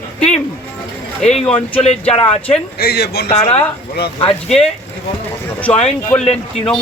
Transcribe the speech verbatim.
Team এই অঞ্চলের যারা আছেন তারা আজকে জয়েন করলেন তৃণমূল।